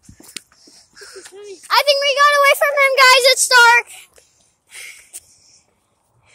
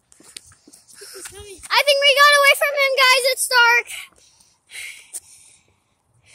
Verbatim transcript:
I think we got away from him, guys. It's dark.